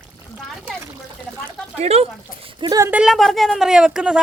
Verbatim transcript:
കിടു കിടു എന്തെല്ലാം പറഞ്ഞതെന്നറിയാ വെക്കുന്ന